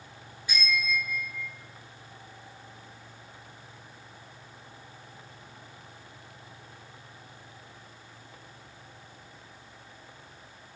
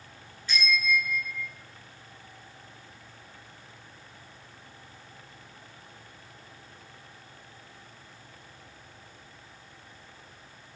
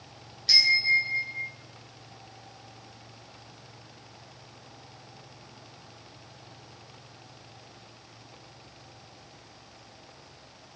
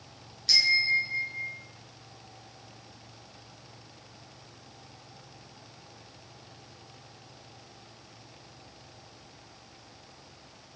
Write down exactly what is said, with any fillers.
(no speech)